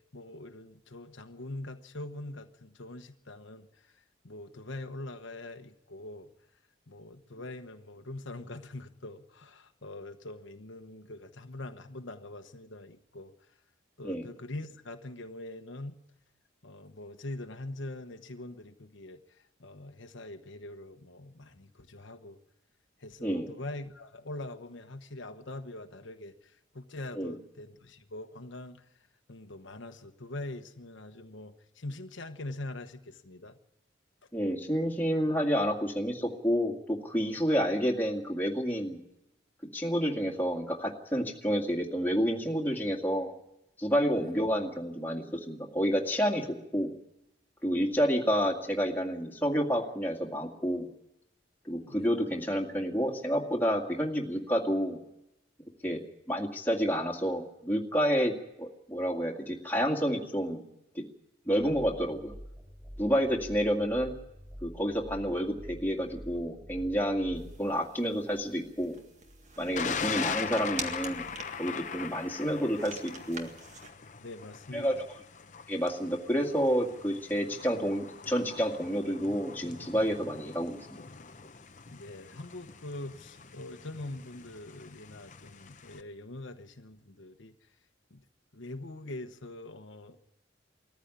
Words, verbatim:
뭐 이런 조 장군 같 쇼군 같은 좋은 식당은 뭐 두바이에 올라가야 있고, 뭐 두바이는 뭐 룸사롱 같은 것도 어 좀 있는 것 같아. 한 번도 안, 한 번도 안 가봤습니다. 있고, 또 더 네. 그린스 같은 경우에는 어 뭐 저희들은 한전의 직원들이 거기에 어 회사의 배려로 뭐 많이 거주하고 해서, 네. 두바이가 올라가 보면 확실히 아부다비와 다르게 네. 국제화된 도시고 관광도 많아서 두바이에 있으면 아주 뭐 심심치 않게는 생활하셨겠습니다. 네, 심심하지 않았고 재밌었고, 또 그 이후에 알게 된 그 외국인 그 친구들 중에서, 그러니까 같은 직종에서 일했던 외국인 친구들 중에서 두바이로 옮겨가는 경우도 많이 있었습니다. 거기가 치안이 좋고, 그리고 일자리가 제가 일하는 이 석유화학 분야에서 많고, 그리고 급여도 괜찮은 편이고, 생각보다 그 현지 물가도 이렇게 많이 비싸지가 않아서 물가의 뭐- 뭐라고 해야 되지? 다양성이 좀 이렇게 넓은 것 같더라고요. 두바이에서 지내려면은 그 거기서 받는 월급 대비해가지고 굉장히 돈을 아끼면서 살 수도 있고, 만약에 뭐 돈이 많은 사람이면은 거기서 돈을 많이 쓰면서도 살 수 있고. 네, 맞습니다. 그래가지고 예, 맞습니다. 그래서 그 제 직장 동, 전 직장 동료들도 지금 두바이에서 많이 일하고 있습니다. 네, 한국 그 어, 젊은 분들이나 좀 예, 영어가 되시는 분들이 외국에서 어,